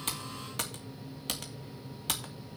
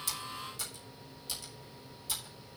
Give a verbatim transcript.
(no speech)